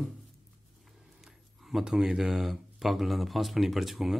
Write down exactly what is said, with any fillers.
மற்றவங்க இதை பார்க்கலாம், அதை பாஸ் பண்ணி படிச்சுக்கோங்க.